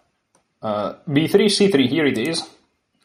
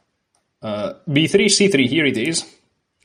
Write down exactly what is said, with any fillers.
Uh, b three, c three, here it is.